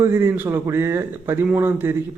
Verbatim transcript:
சிவகிரின்னு சொல்லக்கூடிய பதிமூணாம் தேதிக்கு